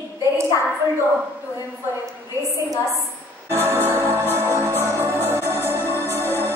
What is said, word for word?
very thankful to, to him for embracing us.